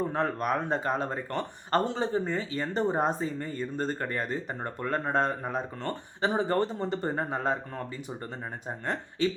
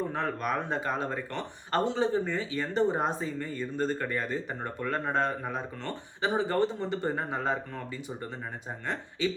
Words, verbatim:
நாள் வாழ்ந்த காலம் வரைக்கும் அவங்களுக்குன்னு எந்த ஒரு ஆசையுமே இருந்தது கிடையாது. தன்னோட புள்ள நடா நல்லா இருக்கணும், தன்னோட கௌதம் வந்து பார்த்தீங்கன்னா நல்லா இருக்கணும் அப்படின்னு சொல்லிட்டு வந்து நினைச்சாங்க.